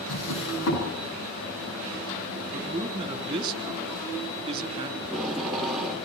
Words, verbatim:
The movement of this is a